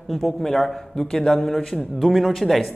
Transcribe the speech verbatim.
um pouco melhor do que da do Mi Note dez.